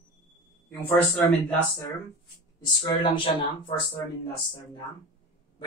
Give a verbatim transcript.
Yung first term and last term, square lang siya ng first term and last term ng